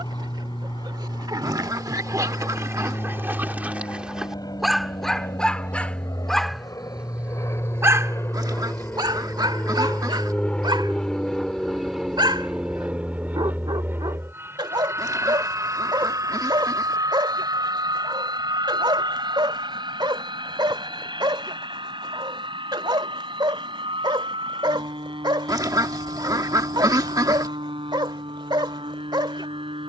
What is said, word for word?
(no speech)